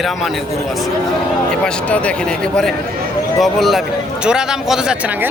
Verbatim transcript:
রামানের গরু আছে, এ পাশেটাও দেখেন একেবারে ডবল লাভি। জোড়া দাম কত যাচ্ছেন আগে?